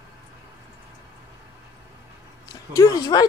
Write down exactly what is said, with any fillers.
Dude, it's right